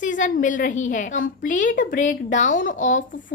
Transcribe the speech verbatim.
Oxygen मिल रही है। Complete break down of